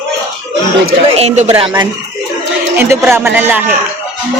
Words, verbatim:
Indo Brahman. Indo Brahman ang lahi.